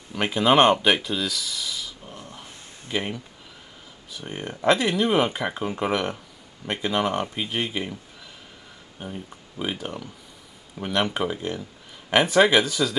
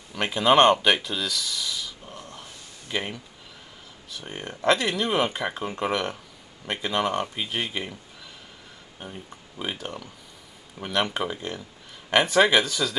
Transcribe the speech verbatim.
make another update to this uh, game. So yeah, I didn't know Capcom gonna make another R P G game uh, with um with Namco again, and Sega. This is